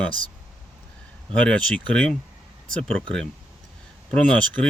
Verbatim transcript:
нас гарячий Крим – це про Крим. Про наш Крим.